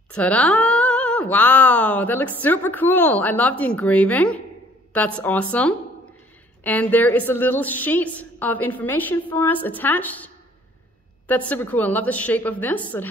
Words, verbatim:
Ta-da! Wow, that looks super cool. I love the engraving. That's awesome. And there is a little sheet of information for us attached. That's super cool. I love the shape of this. It